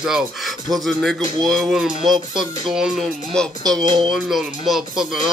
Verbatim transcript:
So, pussy nigga boy, when the motherfucker going on the motherfucker, holding on the motherfucker.